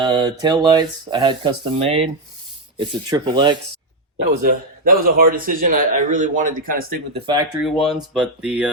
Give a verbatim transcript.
Uh, tail lights I had custom made. It's a triple X. That was a that was a hard decision. I, I really wanted to kind of stick with the factory ones, but the uh,